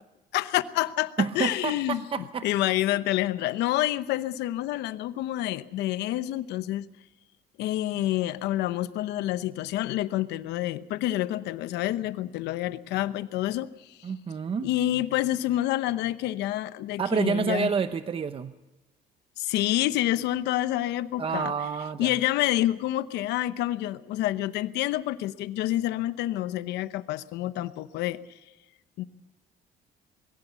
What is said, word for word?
Imagínate, Alejandra. No, y pues estuvimos hablando como de, de eso, entonces eh, hablamos pues lo de la situación, le conté lo de, porque yo le conté lo de esa vez, le conté lo de Aricapa y todo eso, Ujú. y pues estuvimos hablando de que ella, de Ah, pero yo que no sabía lo ella, de Twitter y eso. sí, sí, ella estuvo en toda esa época, Ah, y ya. ella me dijo como que, ay, Cami, yo, o sea, yo te entiendo porque es que yo sinceramente no sería capaz como tampoco de